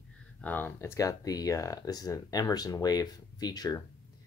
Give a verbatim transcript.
Um, it's got the, uh, this is an Emerson Wave feature,